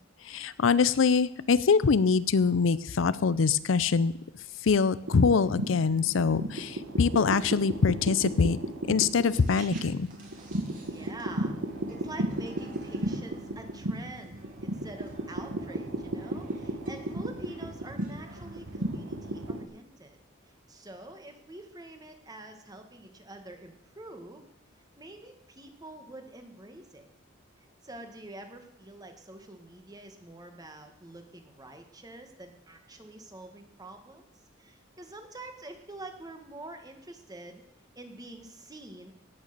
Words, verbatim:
Honestly, I think we need to make thoughtful discussion feel cool again so people actually participate instead of panicking. Yeah, it's like making patience a trend instead of outrage, you know? And Filipinos are naturally community oriented. So if we frame it as helping each other improve, maybe people would embrace it. So, do you ever feel like social media is more about looking righteous than actually solving problems? Because sometimes I feel like we're more interested in being seen